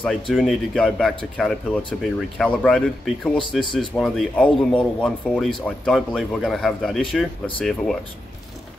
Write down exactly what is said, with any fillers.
They do need to go back to Caterpillar to be recalibrated. Because this is one of the older model one forties, I don't believe we're going to have that issue. Let's see if it works.